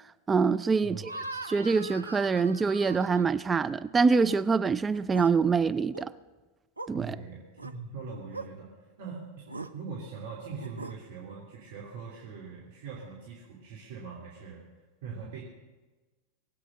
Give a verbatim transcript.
嗯，所以这个学这个学科的人就业都还蛮差的，但这个学科本身是非常有魅力的。对。OK，说说了我就觉得，那如果想要进修这个学问，就学科是需要什么基础知识吗？还是任何背